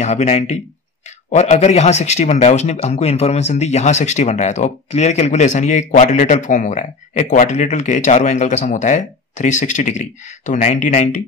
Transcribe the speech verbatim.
यहाँ भी नाइन्टी, और अगर यहाँ सिक्सटी बन रहा है, उसने हमको इन्फॉर्मेशन दी यहाँ सिक्सटी बन रहा है, तो अब क्लियर कैलकुलेशन ये एक क्वाड्रिलेटरल फॉर्म हो रहा है। एक क्वाड्रिलेटरल के चारों एंगल का सम होता है थ्री सिक्सटी डिग्री, तो नाइन्टी नाइन्टी